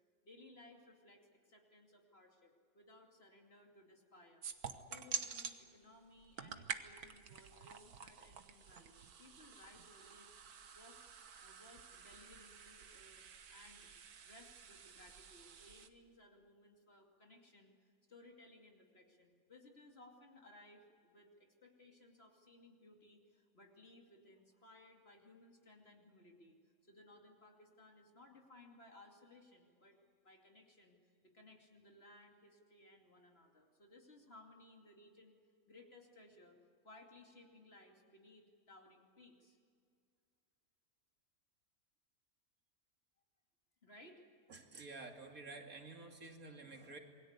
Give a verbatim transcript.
Daily life reflects acceptance of hardship without surrender to despair. Tourism, economy, and entertainment work alongside an imbalance. People ride buses, work, uh, work diligently, uh, and rest with gratitude. Evenings are the moments for connection, storytelling, and reflection. Visitors often arrive with expectations of scenic beauty but leave with inspired by human strength and humility. So the northern Pakistan is not defined by isolation but by connection, the connection, the land, history, and one another. So this is harmony in the region, greatest treasure, quietly shaping lives beneath towering peaks. Right? Yeah, totally right. And you know, seasonal immigration.